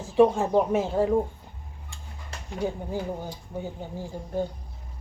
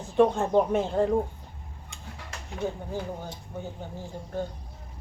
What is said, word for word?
โจ๊กให้บอกแม่ก็ได้ลูกบ่เฮ็ดแบบนี้ลูกเอ้ยบ่เฮ็ดแบบนี้ลูกเด้อ